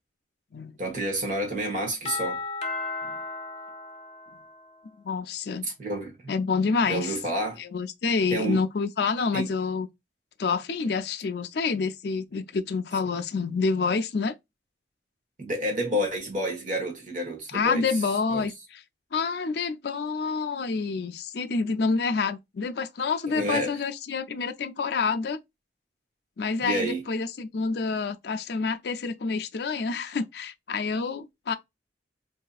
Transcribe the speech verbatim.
Então a trilha sonora também é massa que só. Nossa, Já ouviu, é bom já ouviu demais. falar? Eu Tem gostei. um. Nunca ouvi falar, não, mas Tem, eu tô afim de assistir. Gostei desse do que tu me falou, assim, The Voice, né? é The Boys, Boys, garotos de garotos, The Ah, The Boys. Boys. Boys. Ah, The Boys. Sim, entendi o nome errado. The Boys. Nossa, The Boys eu É, já assisti a primeira temporada, mas e aí aí? depois a segunda, acho que também a terceira ficou meio estranha. Aí eu